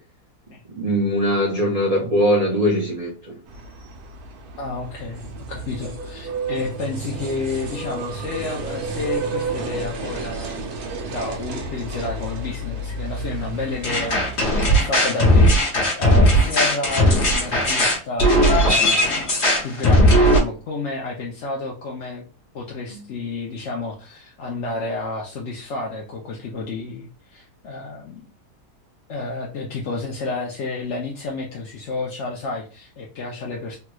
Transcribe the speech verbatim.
Una giornata buona, due ci si mettono. Ah, ok, ho capito. E pensi che, diciamo, se, se questa idea poi la, la utilizzerai come business, che alla fine è una bella idea fatta da te, se avrai un'artista più grande, diciamo, come hai pensato, come potresti, diciamo, andare a soddisfare con quel tipo di... ehm, eh, tipo se, se la, se la inizi a mettere sui social, sai, e piace alle persone,